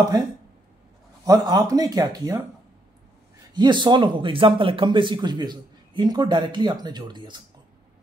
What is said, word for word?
आप हैं और आपने क्या किया, ये सौ लोगों को, एग्जाम्पल है, कम बेसी कुछ भी हो सकता, इनको डायरेक्टली आपने जोड़ दिया सबको।